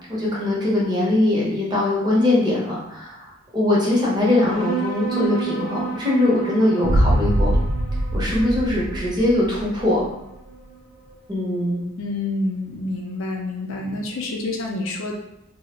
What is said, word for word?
我觉得可能这个年龄也也到一个关键点了。我其实想在这两种中做一个平衡，甚至我真的有考虑过，我是不是就是直接就突破。嗯。嗯，明白明白。那确实就像你说